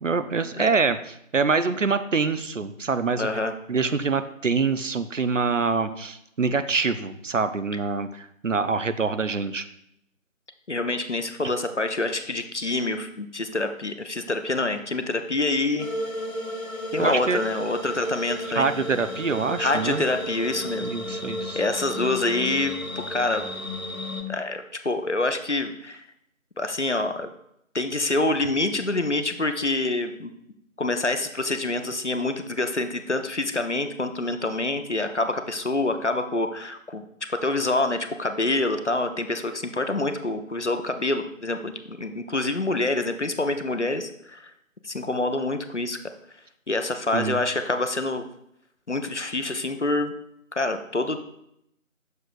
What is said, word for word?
Eu- eu- é, é mais um clima tenso, sabe? Mais, um- Aham. deixa um clima tenso, um clima negativo, sabe? Na, na, ao redor da gente. E realmente, que nem se falou essa parte, eu acho que de químio, fisioterapia. Fisioterapia não é, quimioterapia e. Tem Eu uma acho que outra, é né? Outro tratamento também. radioterapia, eu acho, né? Radioterapia, isso mesmo. Isso, isso. Essas duas aí, pô, cara. é, tipo, eu acho que. Assim, ó. Tem que ser o limite do limite, porque começar esses procedimentos assim é muito desgastante, tanto fisicamente quanto mentalmente, e acaba com a pessoa, acaba com, com, tipo, até o visual, né? Tipo, o cabelo e tal. Tem pessoa que se importa muito com, com o visual do cabelo, por exemplo, tipo, inclusive mulheres, né? Principalmente mulheres se incomodam muito com isso, cara. E essa fase eu Sim. acho que acaba sendo muito difícil, assim, por, cara, todo